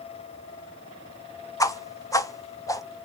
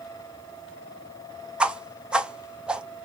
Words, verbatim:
(no speech)